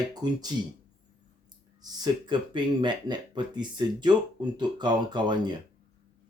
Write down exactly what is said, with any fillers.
kunci sekeping magnet peti sejuk untuk kawan-kawannya.